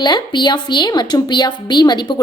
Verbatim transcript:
P of A மற்றும் P of B மதிப்பு